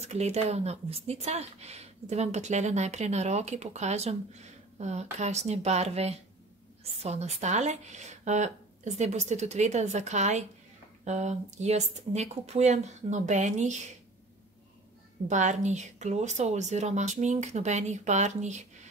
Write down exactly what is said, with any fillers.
Gledajo na ustnicah. Zdaj vam pa tlele najprej na roki pokažem, kakšne barve so nastale. Zdaj boste tudi vedeli, zakaj jaz ne kupujem nobenih barvnih glosov oziroma šmink, nobenih barvnih